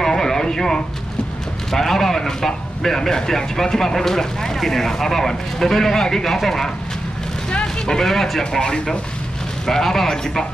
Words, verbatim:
我老医生啊，来阿百万两百，要人要人，这样一百七百块落啦，紧的啦，阿百万，无要落啊，你甲我讲啦，无要落啊，一人看你倒，来阿百万一百。